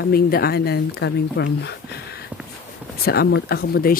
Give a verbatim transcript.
aming daanan coming from sa accommodation